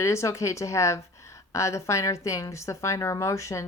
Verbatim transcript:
It is okay to have uh, the finer things, the finer emotions,